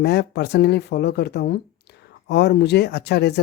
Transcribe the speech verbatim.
मैं personally follow करता हूँ और मुझे अच्छा रिजल्ट